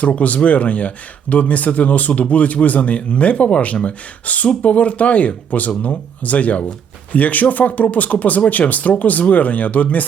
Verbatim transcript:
строку звернення до адміністративного суду будуть визнані неповажними, суд повертає позовну заяву. Якщо факт пропуску позивачем строку звернення до адміністративного